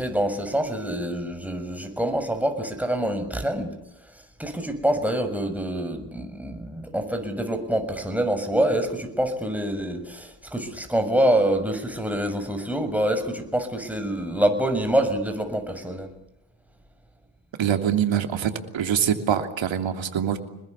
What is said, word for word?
Et dans ce sens, je, je- je commence à voir que c'est carrément une trend. Qu'est-ce que tu penses d'ailleurs de, de- en fait, du développement personnel en soi? Et est-ce que tu penses que les, les- ce que tu- ce qu'on voit euh, dessus sur les réseaux sociaux, bah, est-ce que tu penses que c'est la bonne image du développement personnel? La bonne image, en fait, je sais pas carrément parce que moi,